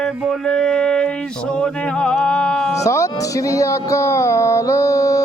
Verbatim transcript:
ਬੋਲੇ ਸੋ ਨਿਹਾਲ। ਸਤਿ ਸ਼੍ਰੀ ਅਕਾਲ।